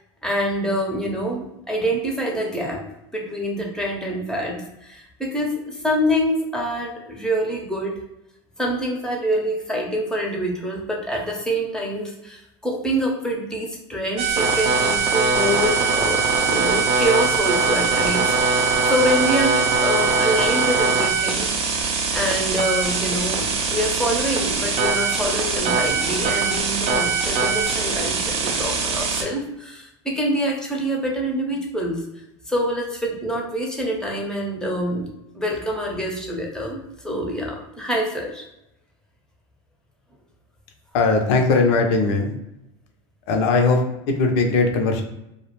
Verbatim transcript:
and um, you know identify the gap between the trend and fads, because some things are really good, some things are really exciting for individuals, but at the same times coping up with these trends, it can lead to more you know chaos also at times. So when we are um, aligned with everything, and um, you know we are following, but we are not following them blindly, and we know the limits and lines that we draw for ourselves, we can be actually a better individuals. So let's fi- not waste any time and um, welcome our guests together. So yeah, hi sir. Uh, thanks for inviting me, and I hope it would be a great conversation.